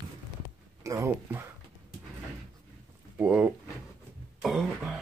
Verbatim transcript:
No. Whoa. Oh.